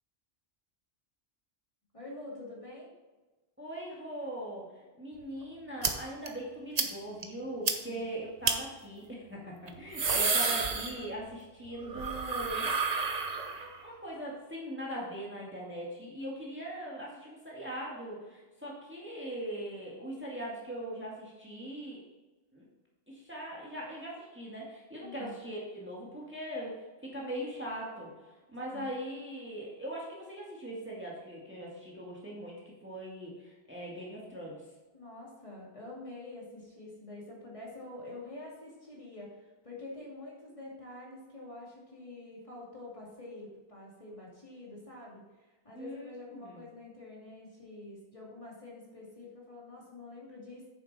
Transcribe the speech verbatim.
Oi, Lu, tudo bem? Oi, Rô! Menina, ainda bem que tu me ligou, viu? Porque eu tava aqui. Eu tava aqui assistindo uma coisa sem nada a ver na internet. E eu queria assistir um seriado. Só que os seriados que eu já assisti. Já, já, eu já assisti, né? E eu não quero assistir Uhum. ele de novo porque fica meio chato. Mas Sim. aí, eu acho que você já assistiu esse seriado que, que eu assisti, que eu gostei muito, que foi é, Game of Thrones. Nossa, eu amei assistir isso daí. Se eu pudesse, eu, eu reassistiria, porque tem muitos detalhes que eu acho que faltou, passei, passei batido, sabe? Às vezes eu vejo alguma Hum. coisa na internet de alguma cena específica, eu falo, nossa, não lembro disso.